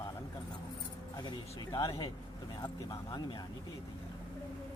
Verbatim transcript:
पालन करना होगा। अगर ये स्वीकार है तो मैं आपके मांग में आने के लिए तैयार हूँ।